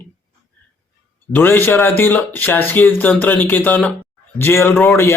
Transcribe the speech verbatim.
धुळे शहरातील शासकीय तंत्रनिकेतन जेल रोड